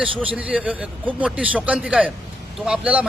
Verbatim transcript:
शिवसेनेची खूप मोठी शोकांतिका आहे. तो आपल्याला